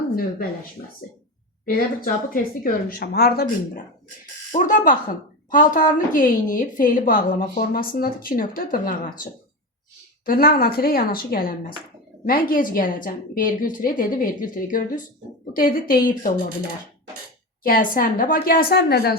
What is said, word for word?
növbələşməsi. Belə bir cavabı testi görmüşəm. Harda bilmirəm. Burada baxın. Paltarını geyinib, feili bağlama formasındadır. iki nöqtə dırnağı açıb. Dırnaqla tirə yanaşı gələnməz. Mən gec gələcəm. Vergül tirə dedi, vergül tirə. Gördünüz? Bu dedi, deyib də ola bilər. Gəlsəm də. Bax, gəlsəm nədən